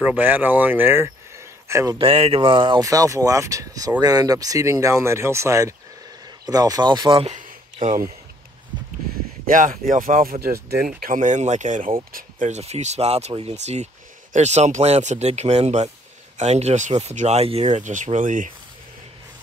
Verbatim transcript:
real bad along there. I have a bag of uh, alfalfa left, so we're going to end up seeding down that hillside with alfalfa. Um, yeah, the alfalfa just didn't come in like I had hoped. There's a few spots where you can see there's some plants that did come in, but I think just with the dry year, it just really,